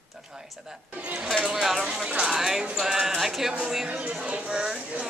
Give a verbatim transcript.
Don't tell her I said that. Oh my god, I'm gonna cry, but I can't believe this is over.